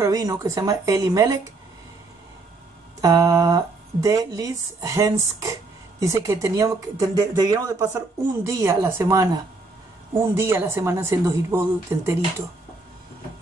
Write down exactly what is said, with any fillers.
rabino que se llama Elimelech uh, de Lizhensk. Dice que teníamos que, debíamos de pasar un día a la semana, un día a la semana haciendo Hitbodut enterito.